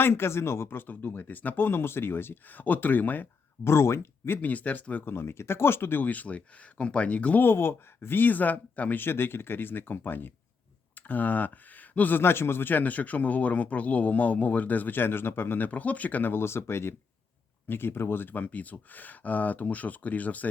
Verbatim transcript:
онлайн-казино, ви просто вдумайтесь, на повному серйозі отримає бронь від Міністерства економіки. Також туди увійшли компанії Glovo, Visa, там і ще декілька різних компаній. А, ну, зазначимо, звичайно, що якщо ми говоримо про Glovo, мова йде, звичайно ж, напевно, не про хлопчика на велосипеді, який привозить вам піцу, а, тому що, скоріш за все,